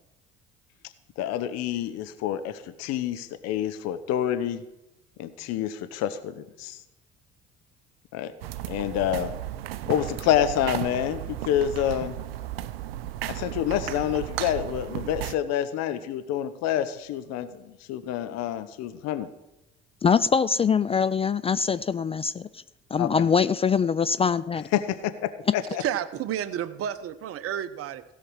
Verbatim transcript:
The other E is for expertise, the A is for authority, and T is for trustworthiness. All right. And uh, what was the class on, man? Because um, I sent you a message. I don't know if you got it. But Levette said last night if you were throwing a class, she was going. She was going. Uh, she was coming. I spoke to him earlier. I sent him a message. I'm, okay. I'm waiting for him to respond back. Try to put me under the bus in front of everybody.